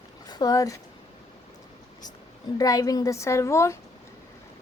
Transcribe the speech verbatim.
for driving the servo.